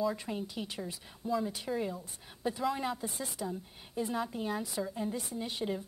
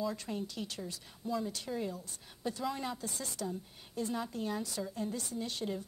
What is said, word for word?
more trained teachers, more materials. But throwing out the system is not the answer, and this initiative